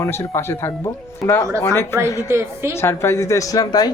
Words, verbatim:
মানুষের পাশে থাকবো। আমরা অনেক সারপ্রাইজ দিতে এসেছি সারপ্রাইজ দিতে এসেছিলাম তাই